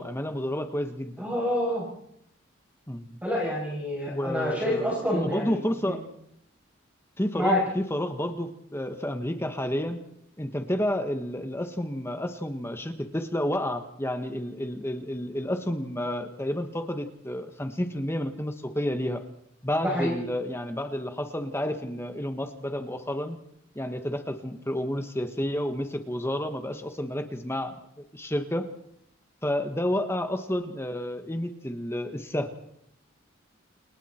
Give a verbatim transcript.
وعملها مدربه كويس جدا. اه مم. لا يعني انا شايف اصلا وبرضه يعني فرصه في فراغ في معاك. فراغ برضه في امريكا حاليا. انت متابع ال- الاسهم اسهم شركه تسلا وقع، يعني ال ال ال ال الاسهم تقريبا فقدت خمسين في المية من القيمه السوقيه ليها ده بعد حقيقي. ال- يعني بعد اللي حصل. انت عارف ان ايلون ماسك بدا مؤخرا يعني يتدخل في في الامور السياسيه، ومسك وزاره ما بقاش اصلا مركز مع الشركه. فده وقع اصلا آه، قيمه ال- السهم.